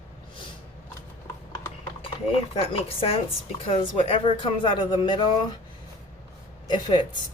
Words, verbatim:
Okay, if that makes sense, because whatever comes out of the middle, if it's